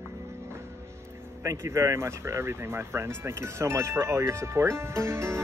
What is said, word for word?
Thank you very much for everything, my friends. Thank you so much for all your support.